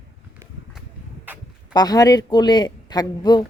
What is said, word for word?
পাহাড়ের কোলে থাকবো